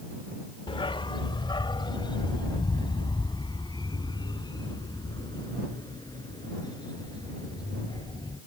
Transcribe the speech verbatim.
(no speech)